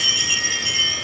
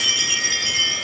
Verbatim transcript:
(no speech)